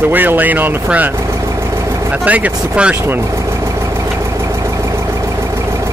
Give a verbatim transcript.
The wheel lean on the front. I think it's the first one.